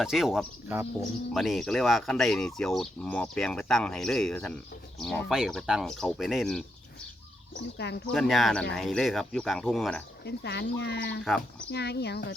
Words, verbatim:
เซลครับครับผมวันนี้ก็เลยว่าขั้นใดนี่เจียวหม้อแปลงไปตั้งให้เลยท่านหม้อไฟก็ไปตั้งเข้าไปในอยู่กลางทุ่งเพื่อนยานั่นให้เลยครับอยู่กลางทุ่งอ่ะนะเป็นสารยาครับยาอีหยังก็